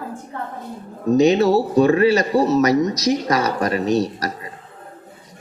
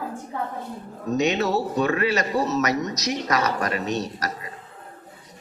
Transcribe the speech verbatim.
నేను గొర్రెలకు మంచి కాపరిని.